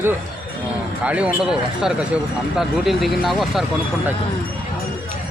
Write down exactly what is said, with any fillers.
ఖాళీ ఉండదు, వస్తారు కాసేపు అంతా డ్యూటీలు దిగినాక వస్తారు కొనుక్కుంటాకి.